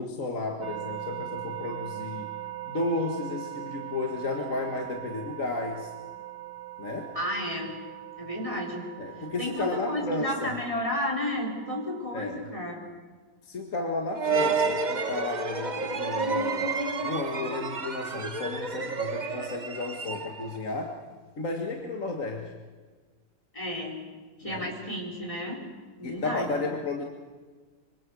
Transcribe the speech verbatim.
solar, por exemplo, se a pessoa for produzir doces, esse tipo de coisa, já não vai mais depender do gás, né? Ah, é. É verdade. É, porque tem tanta coisa que dá pra melhorar, né? Tem tanta coisa, é. cara. Se o cara lá na França, o cara lá no ângulo da iluminação, o sol não consegue usar o sol para cozinhar, imagine aqui no Nordeste. É, que é mais quente, né? E na verdade é para